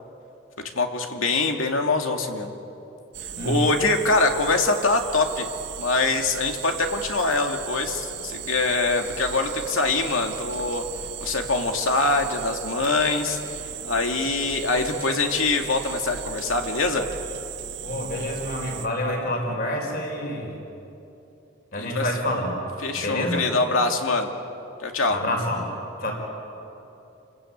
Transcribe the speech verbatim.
Foi tipo um acústico bem, bem normalzão assim mesmo. Ô, Diego, cara, a conversa tá top, mas a gente pode até continuar ela depois. Se quer, porque agora eu tenho que sair, mano. Tô, vou sair pra almoçar, Dia das Mães. Aí, aí depois a gente volta mais tarde a conversar, beleza? Pô, beleza, meu amigo. Valeu aí pela conversa e a gente vai se falando. Fechou, meu querido. Um Beleza? abraço, mano. Tchau, tchau. Abração. Tchau, tchau.